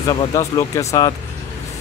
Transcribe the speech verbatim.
ज़बरदस्त लोग के साथ